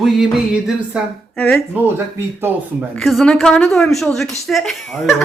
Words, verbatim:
Bu yemeği yedirirsem evet. Ne olacak? Bir iddia olsun bence. Kızının karnı doymuş olacak işte. Hayır.